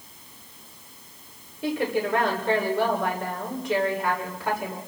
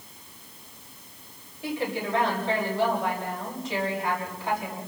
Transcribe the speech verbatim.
He could get around fairly well by now, Jerry having cut him